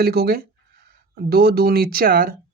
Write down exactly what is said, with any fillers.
लिखोगे दो दूनी चार